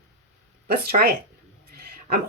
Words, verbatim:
Let's try it. I'm